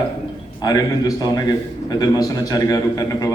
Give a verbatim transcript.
ఆరేళ్ళ నుంచి చూస్తా ఉన్నా పెద్దలు మసనాచారి గారు, కర్ణ